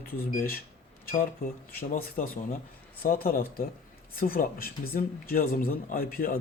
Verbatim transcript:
otuz beş çarpı tuşuna bastıktan sonra sağ tarafta sıfır altmış bizim cihazımızın I P adresi.